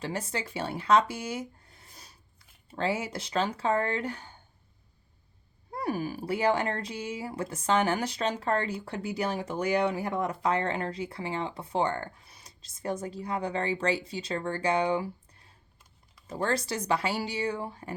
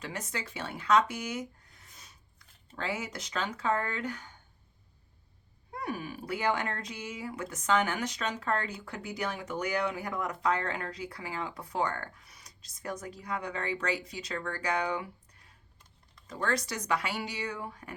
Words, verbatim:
optimistic, feeling happy, right? The Strength card. Hmm, Leo energy with the Sun and the Strength card. You could be dealing with the Leo, and we had a lot of fire energy coming out before. Just feels like you have a very bright future, Virgo. The worst is behind you, and